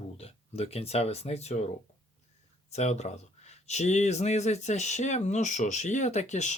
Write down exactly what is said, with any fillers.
буде до кінця весни цього року. Це одразу. Чи знизиться ще? Ну що ж, є такі